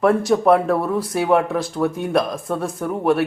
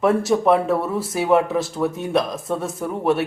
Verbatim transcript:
ಪಂಚಪಾಂಡವರು ಸೇವಾ ಟ್ರಸ್ಟ್ ವತಿಯಿಂದ ಸದಸ್ಯರು ಒದಗಿ